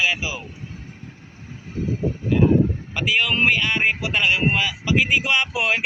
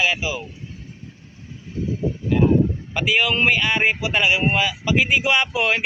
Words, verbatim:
ito. Pati yung may-ari po talaga, pag hindi gwapo, hindi